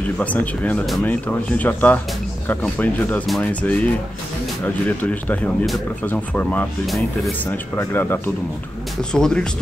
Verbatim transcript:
De bastante venda também, então a gente já está com a campanha Dia das Mães aí, a diretoria está reunida para fazer um formato bem interessante para agradar todo mundo. Eu sou o Rodrigo